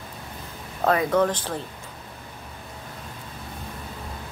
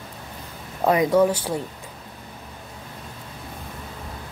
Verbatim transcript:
Alright, go to sleep.